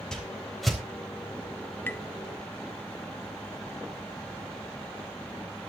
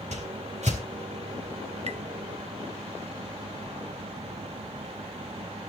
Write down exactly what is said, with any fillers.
(no speech)